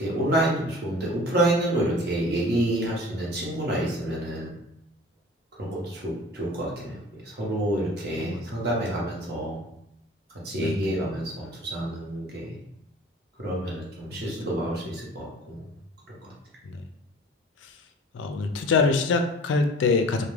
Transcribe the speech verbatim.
네, 온라인도 좋은데 오프라인으로 이렇게 얘기할 수 있는 친구나 있으면은 그런 것도 좋 좋을 것 같긴 해요. 예 서로 이렇게 상담해 가면서 같이 네네. 얘기해 가면서 투자하는 게 그러면은 좀 실수도 막을 수 있을 것 같고 그럴 것 같아요. 네. 아 오늘 투자를 시작할 때 가장